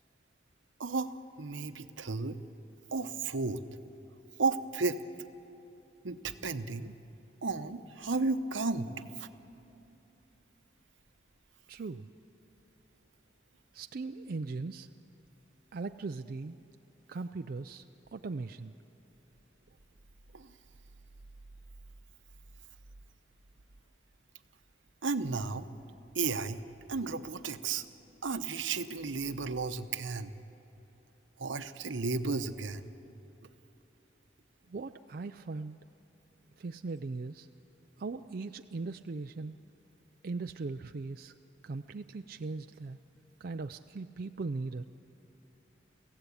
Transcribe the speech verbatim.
Or maybe third, or fourth, or fifth, depending on how you count. True. Steam engines, electricity, computers, automation. And now, A I and robotics are reshaping labor laws again, or I should say, labors again. What I find fascinating is how each industrialization industrial phase completely changed the kind of skill people needed.